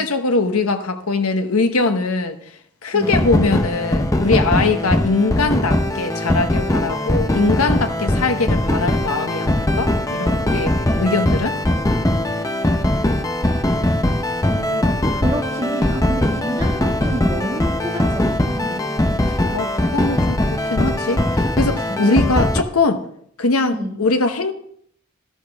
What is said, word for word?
적으로 우리가 갖고 있는 의견은 크게 보면은 우리 아이가 인간답게 자라길 바라고 인간답게 살기를 바라는 마음이 아닐까? 이런 우리 의견들은? 그렇지. 그래서 우리가 조금 그냥 우리가 행